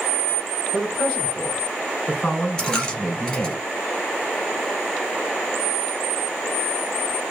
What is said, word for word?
For the present book, the following points may be made.